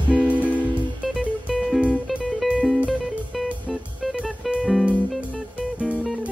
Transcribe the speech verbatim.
(no speech)